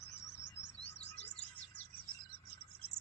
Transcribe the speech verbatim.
(no speech)